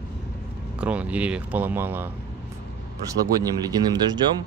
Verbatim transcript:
Кроны деревьев поломало прошлогодним ледяным дождем.